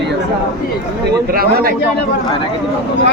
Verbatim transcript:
drama